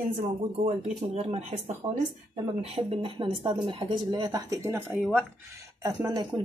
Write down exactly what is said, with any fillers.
كنز موجود جوه البيت من غير ما نحس خالص. لما بنحب ان احنا نستخدم الحاجات بنلاقيها تحت ايدينا في اي وقت. اتمنى يكون